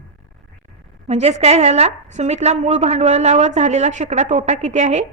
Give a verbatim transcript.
म्हणजेच काय झाला, सुमितला मूळ भांडवलावर झालेला शेकडा तोटा किती आहे,